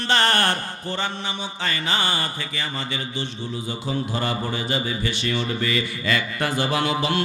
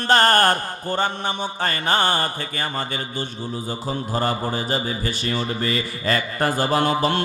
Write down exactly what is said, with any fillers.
ইমানদার কোরআন নামক আয়না থেকে আমাদের দোষগুলো যখন ধরা পড়ে যাবে ভেসে উঠবে, একটা জবানও বন্ধ